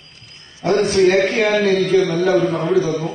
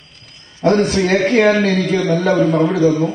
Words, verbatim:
അതിന് Shri A K Antony എനിക്ക് നല്ല ഒരു മറുപടി തന്നു.